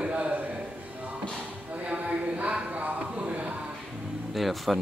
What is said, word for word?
Đây là phần